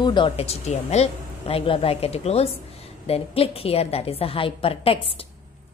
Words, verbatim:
.html, angular bracket close, then click here, that is a hypertext.